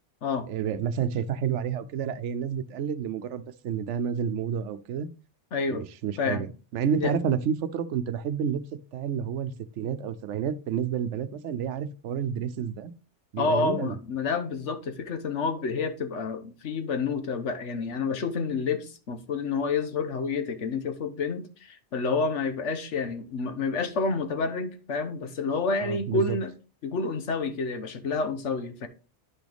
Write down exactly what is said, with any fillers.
اه. آه، مثلا شايفاه حلو عليها او كده، لا هي الناس بتقلد لمجرد بس ان ده نازل موضة او كده. ايوه مش مش فاهم. حاجة، مع ان انت عارف انا في فترة كنت بحب اللبس بتاع اللي هو الستينات او السبعينات بالنسبة للبنات، مثلا اللي هي عارف حوار الدريسز ده بيبقى اه اه، جميل ما قوي. ما ده بالظبط فكرة ان هو ب... هي بتبقى في بنوتة بقى. يعني انا بشوف ان اللبس المفروض ان هو يظهر هويتك، ان انت المفروض بنت. فاللي هو ما يبقاش يعني ما ما يبقاش طبعا متبرج، فاهم؟ بس اللي هو يعني اه يكون بالظبط. يكون انثوي كده، يبقى شكلها انثوي، فاهم؟